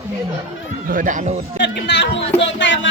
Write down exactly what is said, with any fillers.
Đồ đã nốt.